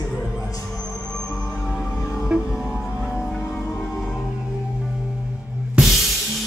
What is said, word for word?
Thank you very much.